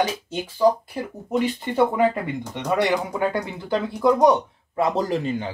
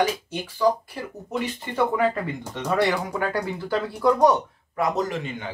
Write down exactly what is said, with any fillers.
তাহলে এক্স অক্ষের উপরিস্থিত কোনো একটা বিন্দুতে, ধরো এরকম কোনো একটা বিন্দুতে আমি কি করব, প্রাবল্য নির্ণয়